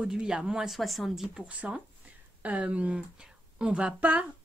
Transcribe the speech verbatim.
produit à moins soixante-dix pour cent, euh, on va pas